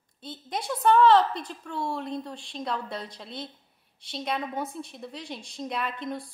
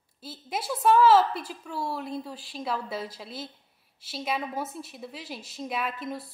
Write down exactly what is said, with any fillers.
E deixa eu só pedir pro Lindo xingar o Dante ali. Xingar no bom sentido, viu, gente? Xingar aqui nos